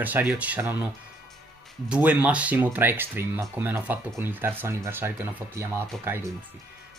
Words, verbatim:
anniversario ci saranno due, massimo tre Extreme, come hanno fatto con il terzo anniversario che hanno fatto Yamato, Kaido e Luffy.